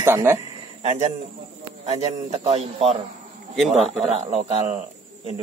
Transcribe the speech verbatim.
Tanah anjen anjen teko impor impor ora lokal